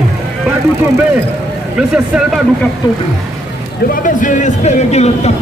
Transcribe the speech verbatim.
Badou tombe, mais c'est seul Badou qui a tombé. Il n'y a pas besoin d'espérer que l'autre